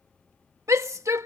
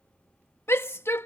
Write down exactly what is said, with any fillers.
Mister